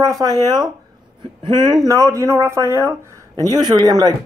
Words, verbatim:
Raphael? Hmm? No, do you know Raphael? And usually I'm like,